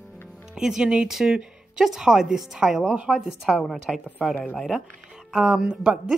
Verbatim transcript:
is you need to just hide this tail. I'll hide this tail when I take the photo later. Um, but this